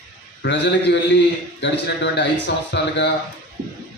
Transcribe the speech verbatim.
ప్రజలకి వెళ్ళి గడిచినటువంటి ఐదు సంవత్సరాలుగా